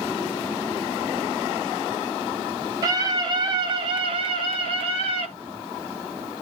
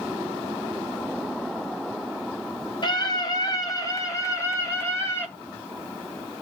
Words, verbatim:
(no speech)